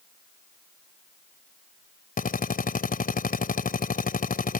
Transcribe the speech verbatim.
(no speech)